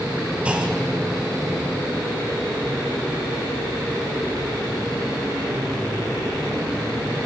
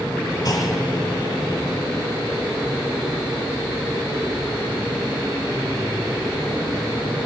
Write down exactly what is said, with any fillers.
(no speech)